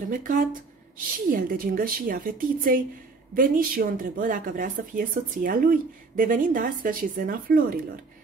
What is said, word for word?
Fermecat și el de gingășia fetiței, veni și o întrebă dacă vrea să fie soția lui, devenind astfel și zâna florilor.